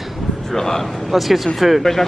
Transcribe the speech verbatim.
It's real hot. Let's get some food.